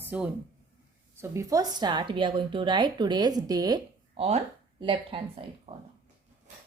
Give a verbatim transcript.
soon. So before start, we are going to write today's date on left hand side column.